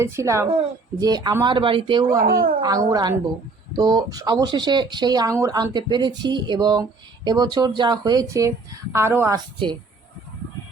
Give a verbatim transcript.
বলেছিলাম যে আমার বাড়িতেও আমি আঙুর আনবো, তো অবশেষে সেই আঙুর আনতে পেরেছি এবং এবছর যা হয়েছে আরও আসছে।